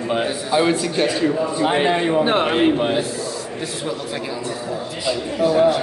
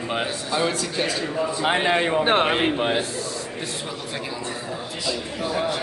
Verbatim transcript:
But I would suggest you. you I know you won't. No, I mean, but this is what it looks like in the report. Oh wow.